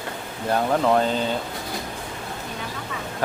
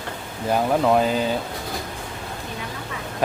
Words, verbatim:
อย่างละหน่อย